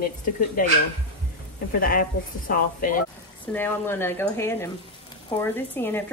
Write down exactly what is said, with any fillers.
It's to cook down and for the apples to soften. So now I'm going to go ahead and pour this in after